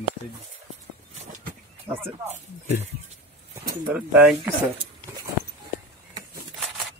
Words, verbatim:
That's it. Thank you, sir.